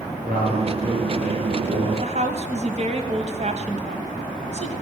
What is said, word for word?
The house was a very old-fashioned house.